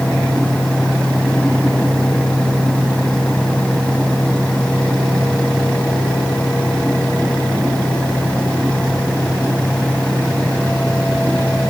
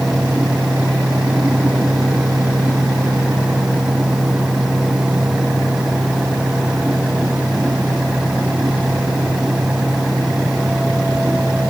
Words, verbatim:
(no speech)